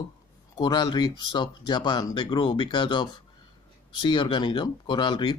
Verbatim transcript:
coral reefs of Japan, they grow because of sea organism, coral reef.